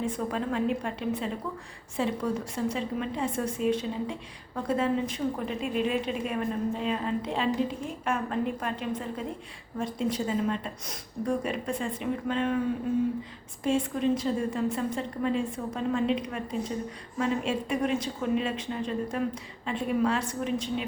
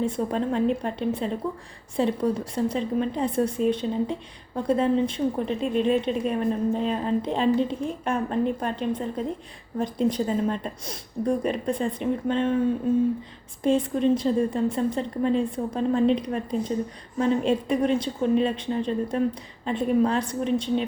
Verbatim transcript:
అనే సోపానం అన్ని పాఠ్యాంశాలకు సరిపోదు. సంసర్గం అంటే అసోసియేషన్, అంటే ఒకదాని నుంచి ఇంకోటి రిలేటెడ్గా ఏమైనా ఉన్నాయా అంటే అన్నిటికీ అన్ని పాఠ్యాంశాలకు అది వర్తించదనమాట. భూగర్భ శాస్త్రం ఇప్పుడు మనం స్పేస్ గురించి చదువుతాం, సంసర్గం అనే సోపానం అన్నిటికీ వర్తించదు. మనం ఎర్త్ గురించి కొన్ని లక్షణాలు చదువుతాం, అట్లాగే మార్స్ గురించి